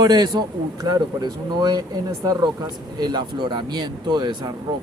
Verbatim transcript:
Por eso, claro, por eso uno ve en estas rocas el afloramiento de esas rocas.